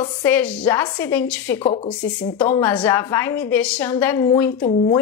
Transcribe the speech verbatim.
Você já se identificou com esses sintomas? Já vai me deixando é muito, muito